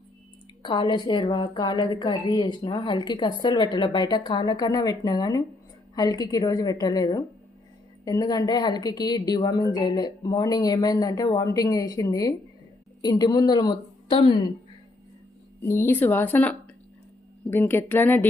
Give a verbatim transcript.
కాళ్ళ షేర్వా కాళ్ళది కర్రీ చేసిన. హల్కీకి అస్సలు పెట్టలే, బయట కాళ్ళ కన్నా పెట్టినా కానీ హల్కీకి ఈరోజు పెట్టలేదు. ఎందుకంటే హల్కీకి డివార్మింగ్ చేయలే. మార్నింగ్ ఏమైందంటే వామిటింగ్ చేసింది. ఇంటి ముందర మొత్తం నీసు వాసన. దీనికి ఎట్లయినా